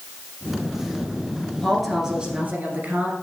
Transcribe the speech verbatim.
Paul tells us nothing of the kind.